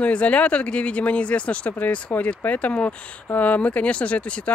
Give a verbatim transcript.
изолятор, где, видимо, неизвестно, что происходит. Поэтому мы, конечно же, эту ситуацию